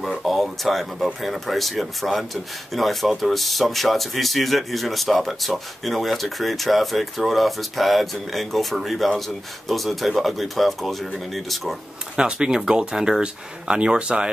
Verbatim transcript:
about all the time about paying a price to get in front, and you know I felt there was some shots, if he sees it, he's going to stop it. So you know we have to create traffic, throw it off his pads, and, and go for rebounds, and those are the type of ugly playoff goals you're going to need to score. Now, speaking of goaltenders, on your side,